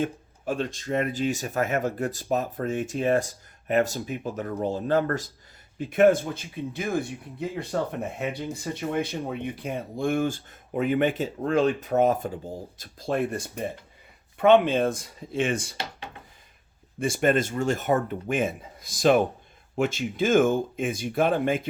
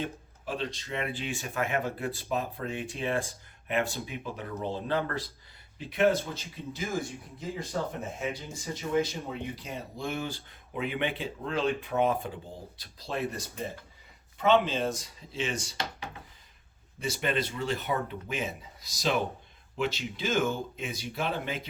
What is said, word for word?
other strategies, if I have a good spot for the A T S, I have some people that are rolling numbers, because what you can do is you can get yourself in a hedging situation where you can't lose, or you make it really profitable to play this bet. Problem is, is this bet is really hard to win. So what you do is you got to make your